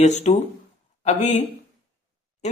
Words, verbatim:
H two. अभी